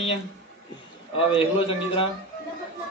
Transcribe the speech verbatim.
ਆ ਵੇਖ ਲਓ ਚੰਗੀ ਤਰ੍ਹਾਂ